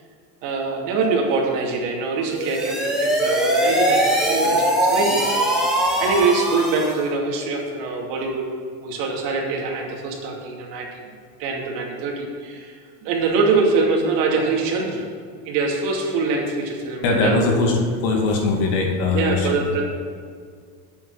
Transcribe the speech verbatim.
Uh, never knew about Nigeria. You know, recently I came to think about Nigeria. It's interesting. It's amazing. Anyways, going back to the you know history of you know Bollywood, we saw the silent era at the first starting in nineteen ten to nineteen thirty, and the notable film was you know, Raja Harishchandra, India's first full-length feature film. Yeah, that was the first, first movie, right? Uh, Yeah, but the, the